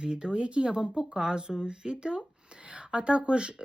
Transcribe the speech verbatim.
відео, які я вам показую в відео, а також